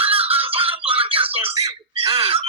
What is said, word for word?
Anafanya mtu anakia sosimu.